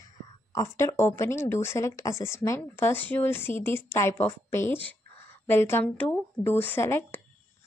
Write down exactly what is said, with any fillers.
After opening DoSelect assessment, first you will see this type of page. Welcome to DoSelect.